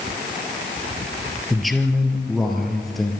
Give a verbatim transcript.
The German arrived and